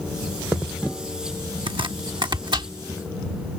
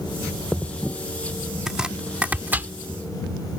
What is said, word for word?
(no speech)